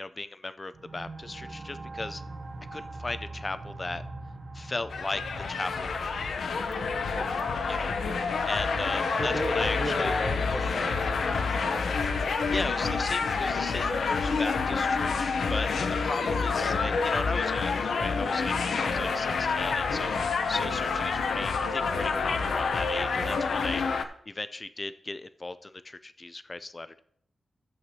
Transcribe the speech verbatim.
know, being a member of the Baptist church, just because I couldn't find a chapel that felt like the chapel. You know? And uh, that's when I actually, yeah, it was the same, it was the same First Baptist church, but the problem is, like, you know, and I was a youth, right? I was like, I was like sixteen, and so soul searching is pretty, I think, pretty common around that age, and that's when I eventually did get involved in the Church of Jesus Christ of Latter-day